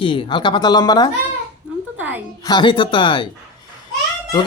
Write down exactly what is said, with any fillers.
কি হালকা পাতা লম্বা না? আমি তো তাই আমি তো তাই